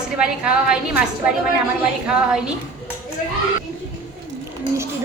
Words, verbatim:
মাসির বাড়ি খাওয়া হয়নি, মাসির বাড়ি মানে আমার বাড়ি খাওয়া হয়নি। মিষ্টি